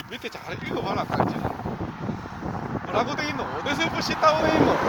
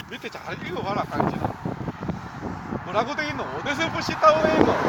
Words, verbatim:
밑에 잘 읽어봐라, 단지는. 뭐라고 돼 있노? 어디서 뭐 씻다고 돼 있노?